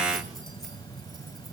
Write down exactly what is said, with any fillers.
(no speech)